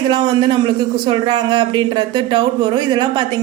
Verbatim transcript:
இதெல்லாம் வந்து நம்மளுக்கு சொல்கிறாங்க அப்படின்றது டவுட் வரும். இதெல்லாம் பார்த்தீங்கன்னா